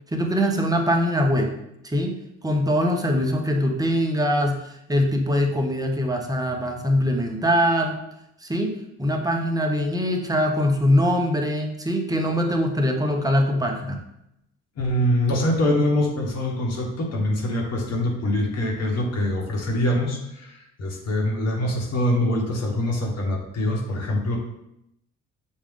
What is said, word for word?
Si tú quieres hacer una página web, ¿sí? Con todos los servicios que tú tengas, el tipo de comida que vas a, vas a implementar, ¿sí? Una página bien hecha, con su nombre, ¿sí? ¿Qué nombre te gustaría colocar a tu página? Mm, no sé, todavía no hemos pensado el concepto, también sería cuestión de pulir qué, qué es lo que ofreceríamos. Este, le hemos estado dando vueltas a algunas alternativas, por ejemplo,